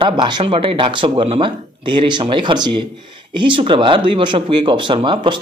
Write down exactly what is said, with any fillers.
भाषणबाटै ढाकछोप गर्नमा धेरै समय खर्चिए। यही शुक्रबार दुई वर्ष पुगेको अवसरमा